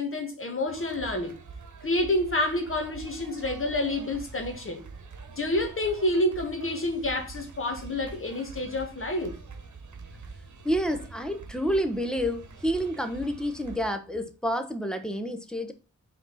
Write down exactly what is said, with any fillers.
strengthens emotional learning. Creating family conversations regularly builds connection. Do you think healing communication gaps is possible at any stage of life? Yes, I truly believe healing communication gap is possible at any stage